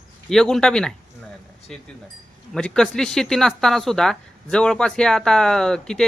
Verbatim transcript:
एक गुंठा बी नाही? नाही नाही शेती नाही. म्हणजे कसलीच शेती नसताना सुद्धा जवळपास हे आता किती